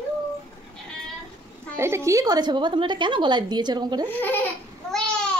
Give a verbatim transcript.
এটা কি করেছো বাবা তোমরা? এটা কেন গলায় দিয়েছো এরকম করে?